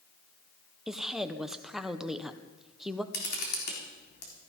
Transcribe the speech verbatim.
His head was proudly up. He was